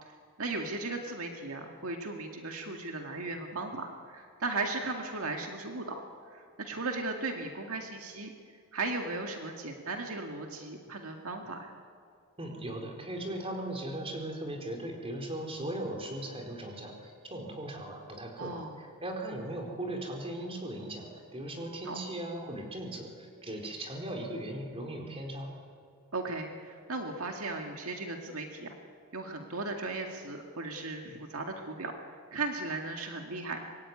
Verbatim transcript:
那有些这个自媒体啊，会注明这个数据的来源和方法，但还是看不出来是不是误导。那除了这个对比公开信息，还有没有什么简单的这个逻辑判断方法呀？嗯，有的，可以注意他们的结论是不是特别绝对，比如说所有蔬菜都涨价，这种通常啊不太客观。哦，还要看有没有忽略常见因素的影响，比如说天好。气啊或者政策，只强调一个原因容易有偏差。OK，那我发现啊，有些这个自媒体啊，用很多的专业词或者是复杂的图表，看起来呢是很厉害，